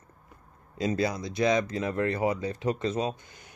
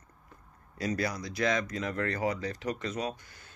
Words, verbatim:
in behind the jab, you know, very hard left hook as well.